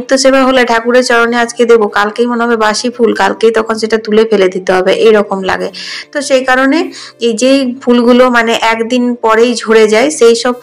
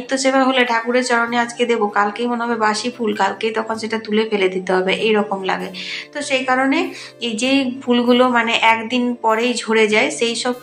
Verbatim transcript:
নিত্য সেবা হলে ঠাকুরের চরণে আজকে দেবো, কালকেই মনে হবে বাসি ফুল, কালকেই তখন সেটা তুলে ফেলে দিতে হবে, এইরকম লাগে। তো সেই কারণে এই যেই ফুলগুলো মানে একদিন পরেই ঝরে যায় সেই সব